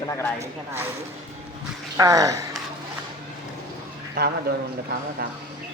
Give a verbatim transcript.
तुला रायडीचं नाव आहे थांब दोन मिनिटं थांब थांब